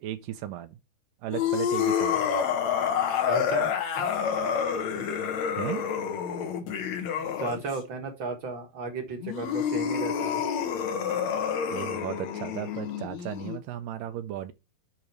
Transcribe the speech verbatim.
एक ही समान, अलग पलट एक ही समान। चाचा होता है ना, चाचा आगे पीछे कर दो सेम ही रहता है। ये बहुत अच्छा था, पर चाचा नहीं है, मतलब हमारा कोई बॉडी